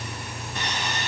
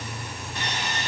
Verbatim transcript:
(no speech)